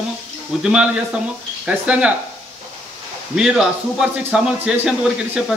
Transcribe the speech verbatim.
ఉద్యమాలు చేస్తాము. ఖచ్చితంగా మీరు ఆ సూపర్ సిక్స్ అమలు చేసేంత వరకు ఇచ్చే